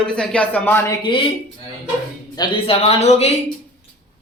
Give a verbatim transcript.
की संख्या समान है कि यदि समान होगी